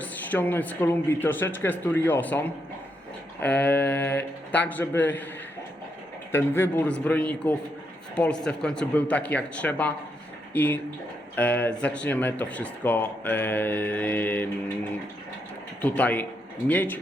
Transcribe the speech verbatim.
ściągnąć z Kolumbii troszeczkę z Turiosą, e, tak żeby ten wybór zbrojników w Polsce w końcu był taki jak trzeba i e, zaczniemy to wszystko e, tutaj mieć.